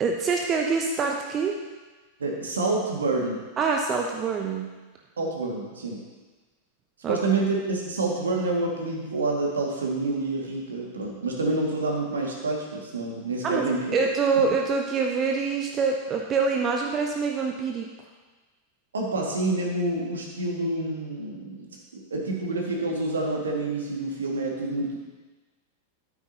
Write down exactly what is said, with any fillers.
Uh, disseste que era que start quê? Uh, Saltburn. Ah, Saltburn. Saltburn, sim. Supostamente okay. Esse Saltburn é um apelido lá da tal família rica, pronto. Mas também não vou dar muito mais detalhes, porque senão nem sequer... Ah, eu estou aqui a ver e isto, é, pela imagem, parece meio vampírico. Opa, sim, mesmo o, o estilo... A tipografia que eles usaram até no início do filme é tudo